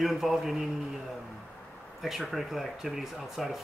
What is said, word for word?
Are you involved in any um, extracurricular activities outside of